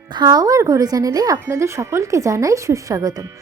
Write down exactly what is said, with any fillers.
খাও আর ঘোরো চ্যানেলে আপনাদের সকলকে জানাই সুস্বাগতম।